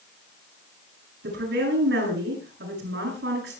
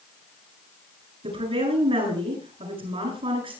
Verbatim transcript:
The prevailing melody of its monophonic